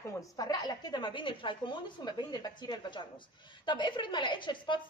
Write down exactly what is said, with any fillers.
ترايكومونس، فرق لك كده ما بين الترايكومونس وما بين البكتيريا الفاجينوس. طب افرض ما لقيتش السبوتس